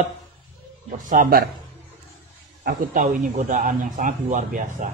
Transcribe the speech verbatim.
Bersabar. Aku tahu ini godaan yang sangat luar biasa.